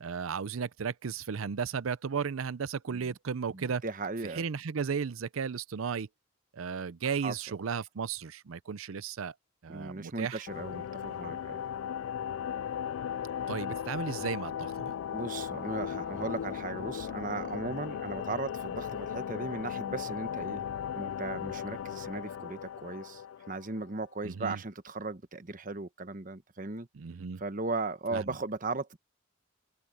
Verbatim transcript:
آآ عاوزينك تركّز في الهندسة باعتبار إن هندسة كُلّية قمة وكده، دي في حقيقة. حين إن حاجة زي الذكاء الاصطناعي آآ جايز حصل. شُغلها في مصر ما يكونش لسه آآ مش متاح. منتشر أوي، متّفق معاك أيوه. طيب بتتعامل إزاي مع الضغط ده؟ بُص، أنا ه هاقول لك على حاجة، بُص أنا عمومًا أنا باتعرّض في الضغط في الحتّة دي من ناحية بس إن أنت إيه، أنت مش مركّز السنة دي في كُلّيتك كويس، إحنا عايزين مجموع كويس بقى اهم، عشان تتخرّج بتقدير حلو والكلام ده، أنت فاهمني؟ اهم، فاللي هو آه، فاهمك. باخد باتعرّض